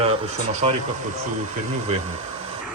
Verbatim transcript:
Ось на шариках оцю херню вигнув.